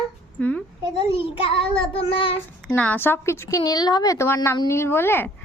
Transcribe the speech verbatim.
হুম এটা নীল কালার হতো না না সব কিছু কি নীল হবে তোমার নাম নীল বলে